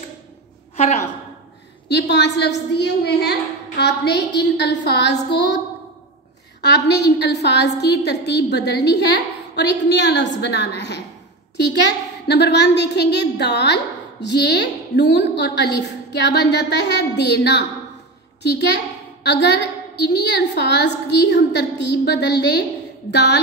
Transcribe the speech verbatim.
हरा। ये पांच लफ्ज दिए हुए हैं, आपने इन अल्फाज को आपने इन अल्फाज की तरतीब बदलनी है और एक नया लफ्ज बनाना है। ठीक है, नंबर वन देखेंगे, दाल, ये, नून और अलिफ क्या बन जाता है, देना। ठीक है, अगर इन्हीं अल्फाज की हम तरतीब बदल दें, दाल